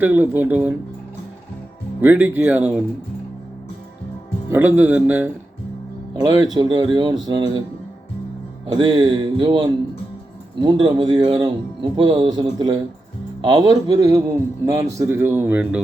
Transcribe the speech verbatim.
கட்டளை போன்றவன், வேடிக்கையானவன். நடந்தது என்ன அழகாக சொல்கிறார் யோவான் ஸ்நானகன். அதே யோவான் மூன்றாம் அதிகாரம் முப்பதாவது வசனத்தில், அவர் பெருகவும் நான் சிறுகவும் வேண்டும்.